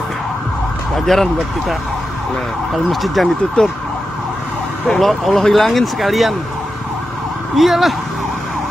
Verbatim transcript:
pelajaran buat kita. Nah, kalau masjid jangan ditutup. Allah, Allah hilangin sekalian. Iyalah.